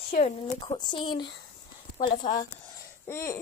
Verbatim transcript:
Schön, eine Cutscene. Whatever.